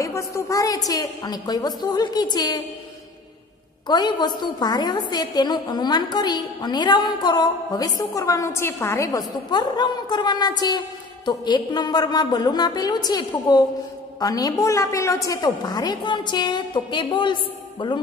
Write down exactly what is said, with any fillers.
કઈ વસ્તુ ભારે છે અને કઈ વસ્તુ હલકી છે. કઈ વસ્તુ ભારે હશે તેનું અનુમાન કરી અને રાઉન્ડ કરો. હવે શું કરવાનું છે? ભારે વસ્તુ પર રાઉન્ડ કરવાના છે. તો એક નંબરમાં બલૂન આપેલું છે, ફુગ્ગો, અને બોલ આપેલો છે. તો ભારે કોણ છે? તો કે બોલ્સ. બલૂન